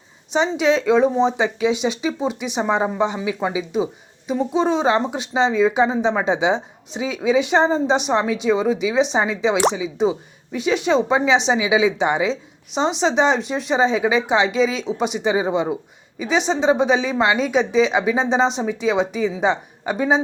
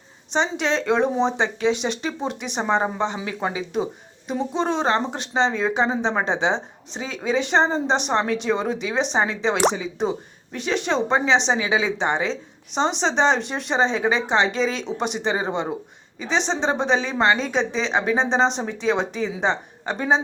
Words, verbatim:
ಸಂಜೆ ಏಳು ಮೂವತ್ತಕ್ಕೆ ಷಷ್ಠಿಪೂರ್ತಿ ಸಮಾರಂಭ ಹಮ್ಮಿಕೊಂಡಿದ್ದು, ತುಮಕೂರು ರಾಮಕೃಷ್ಣ ವಿವೇಕಾನಂದ ಮಠದ ಶ್ರೀ ವೀರೇಶಾನಂದ ಸ್ವಾಮೀಜಿಯವರು ದಿವ್ಯ ಸಾನ್ನಿಧ್ಯ ವಹಿಸಲಿದ್ದು ವಿಶೇಷ ಉಪನ್ಯಾಸ ನೀಡಲಿದ್ದಾರೆ. ಸಂಸದ ವಿಶ್ವೇಶ್ವರ ಹೆಗಡೆ ಕಾಗೇರಿ ಉಪಸ್ಥಿತರಿರುವರು. ಇದೇ ಸಂದರ್ಭದಲ್ಲಿ ಮಾಣಿಗದ್ದೆ ಅಭಿನಂದನಾ ಸಮಿತಿಯ ವತಿಯಿಂದ ಅಭಿನಂದನಾ